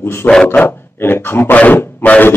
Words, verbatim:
ગુસ્સો આવતા એને ખંપાણી મારી